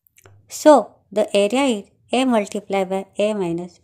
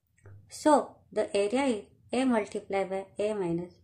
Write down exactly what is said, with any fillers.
So the area is A multiplied by A minus